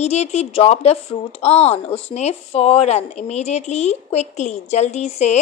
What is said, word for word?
immediately dropped a fruit on. उसने फौरन, immediately, quickly, जल्दी से